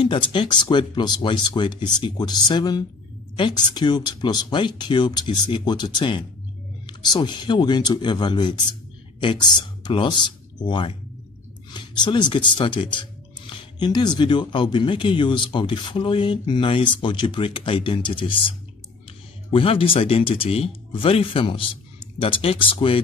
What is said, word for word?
that x squared plus y squared is equal to seven, x cubed plus y cubed is equal to ten. So here we're going to evaluate x plus y. So let's get started. In this video, I'll be making use of the following nice algebraic identities. We have this identity, very famous, that x squared